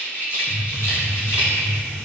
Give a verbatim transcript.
(no speech)